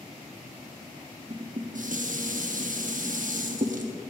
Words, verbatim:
(no speech)